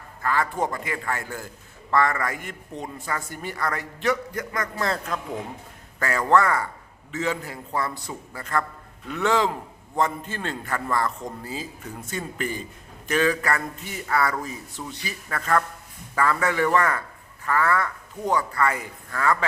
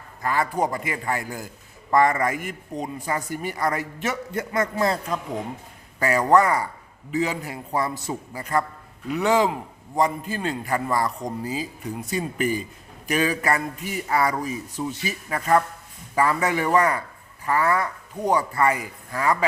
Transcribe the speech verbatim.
ท้าทั่วประเทศไทยเลยปลาไหลญี่ปุ่นซาซิมิอะไรเยอะเยอะมากๆครับผมแต่ว่าเดือนแห่งความสุขนะครับเริ่มวันที่หนึ่งธันวาคมนี้ถึงสิ้นปีเจอกันที่อารุอิซูชินะครับตามได้เลยว่าท้าทั่วไทยหาแบบ